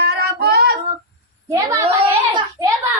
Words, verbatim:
हे बाबा हे हे बाबा